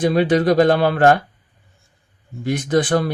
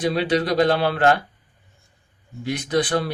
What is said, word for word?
জমির দৈর্ঘ্য পেলাম আমরা বিশ দশমিক